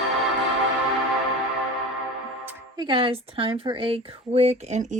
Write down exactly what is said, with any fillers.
Hey guys, time for a quick and easy